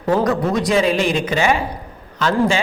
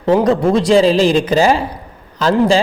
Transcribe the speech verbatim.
உங்கள் பூஜை அறையில் இருக்கிற அந்த